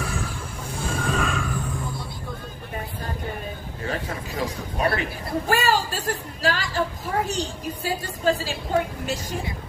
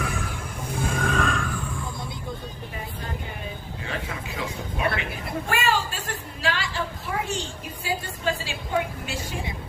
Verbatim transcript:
That kind of kills the party. Will, this is not a party. You said this was an important mission.